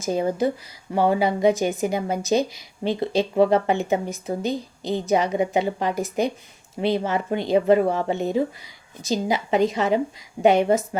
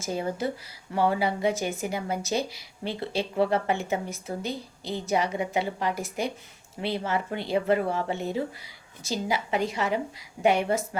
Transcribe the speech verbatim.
చేయవద్దు. మౌనంగా చేసిన మంచే మీకు ఎక్కువగా ఫలితం ఇస్తుంది. ఈ జాగ్రత్తలు పాటిస్తే మీ మార్పుని ఎవ్వరూ ఆపలేరు. చిన్న పరిహారం, దైవ స్మరణ